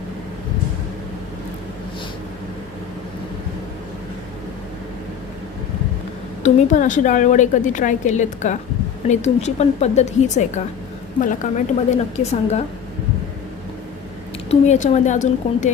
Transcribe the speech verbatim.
तुम्ही पण असे डाळवडे कधी ट्राय केलेत का? आणि तुमची पण पद्धत हीच आहे का? मला कमेंटमध्ये नक्की सांगा. तुम्ही याच्यामध्ये अजून कोणते